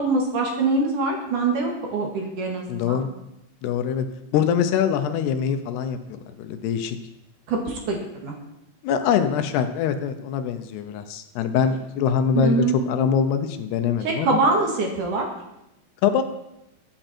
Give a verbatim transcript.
Olması başka neyimiz var ki? Bende yok o bilgi en azından. Doğru. Doğru, evet. Burada mesela lahana yemeği falan yapıyorlar böyle değişik. Kapuska gibi mi? E, aynen aşağı yukarı. Evet, evet, ona benziyor biraz. Yani ben Hı lahanayla hı. çok aram olmadığı için denemedim Şey, ama. kabağı nasıl yapıyorlar? Kabak